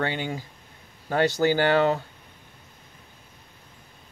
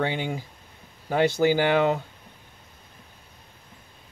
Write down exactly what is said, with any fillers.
Raining nicely now.